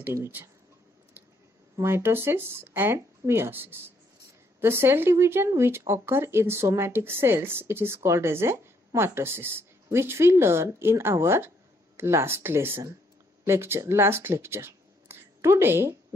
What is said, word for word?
division, mitosis and meiosis. The cell division which occur in somatic cells, it is called as a mitosis, which we learn in our last lesson, lecture, last lecture. Today,